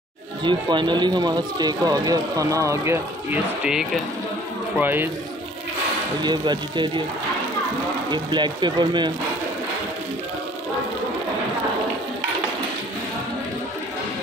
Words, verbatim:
जी finally हमारा stake आ गया, खाना आ गया। ये स्टेक है, फ्राइज़ और ये वेजिटेरियन, ये ब्लैक पेपर में है।